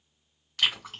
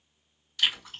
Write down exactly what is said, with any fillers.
(no speech)